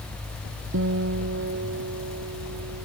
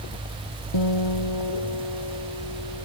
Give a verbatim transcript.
(no speech)